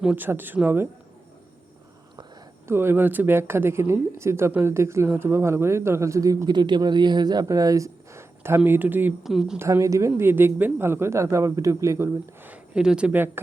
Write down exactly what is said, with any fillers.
মোট ষাটটি শূন্য হবে। তো এবার হচ্ছে ব্যাখ্যা দেখে নিন, যেহেতু আপনাদের দেখলেন হয়তো বা ভালো করে, দরকার যদি ভিডিওটি আপনার ইয়ে হয়ে যায় আপনারা থামিয়ে ভিডিওটি থামিয়ে দিবেন, দিয়ে দেখবেন ভালো করে, তারপরে আবার ভিডিও প্লে করবেন। এটা হচ্ছে ব্যাখ্যা।